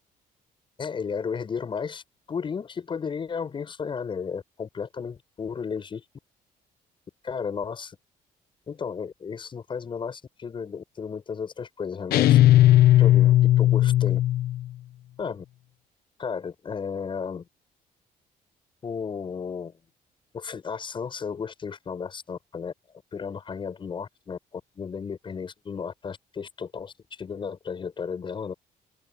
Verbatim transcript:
É, ele era o herdeiro mais purinho que poderia alguém sonhar, né? É completamente puro, legítimo. Cara, nossa. Então, é- isso não faz o menor sentido entre muitas outras coisas, né? Mas, deixa eu ver, o que que eu gostei. Ah, cara, é, o, o, fi- a Sansa, eu gostei do final da Sansa, né? Virando Rainha do Norte, né? Conseguindo a independência do Norte, acho que fez total sentido na trajetória dela, né?